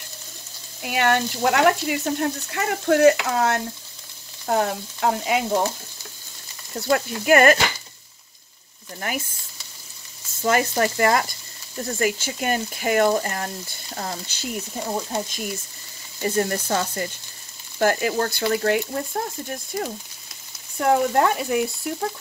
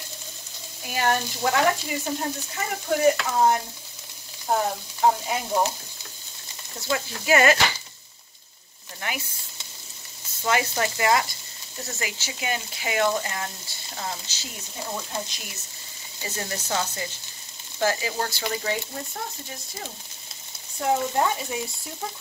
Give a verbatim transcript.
And what I like to do sometimes is kind of put it on, um, on an angle, because what you get is a nice slice like that. This is a chicken, kale, and um, cheese. I can't remember what kind of cheese is in this sausage, but it works really great with sausages too. So that is a super